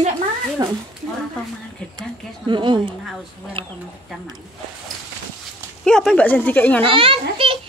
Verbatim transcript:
Nek mah lho. Ora tau mangan gedang, guys. Heeh. Haus wae ora tau mangan gedang, Mak. Ki apa Mbak Sen dikeki ngono?